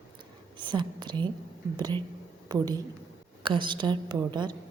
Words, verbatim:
ಸಕ್ಕರೆ, ಬ್ರೆಡ್ ಪುಡಿ, custard powder,